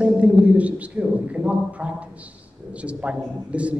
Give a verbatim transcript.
Same thing with leadership skill. You cannot practice just by listening.